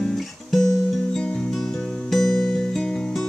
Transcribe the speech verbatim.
(no speech)